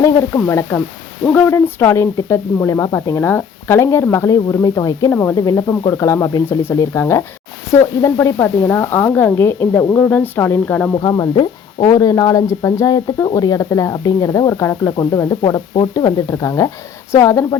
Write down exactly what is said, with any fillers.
அனைவருக்கும் வணக்கம். உங்களுடன் ஸ்டாலின் திட்டத்தின் மூலமா பார்த்தீங்கன்னா கலைஞர் மகளிர் உரிமை தொகைக்கு நம்ம வந்து விண்ணப்பம் கொடுக்கலாம் அப்படின்னு சொல்லி சொல்லியிருக்காங்க. ஸோ இதன்படி பார்த்தீங்கன்னா ஆங்காங்கே இந்த உங்களுடன் ஸ்டாலினுக்கான முகாம் வந்து ஒரு நாலஞ்சு பஞ்சாயத்துக்கு ஒரு இடத்துல அப்படிங்கிறத ஒரு கணக்கில் கொண்டு வந்து போட போட்டு வந்துட்டு இருக்காங்க. ஸோ அதன்படி